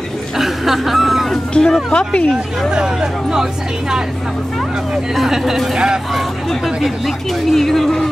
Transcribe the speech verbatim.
Little puppy. No, it's not. It's not. Okay. The puppy's licking you.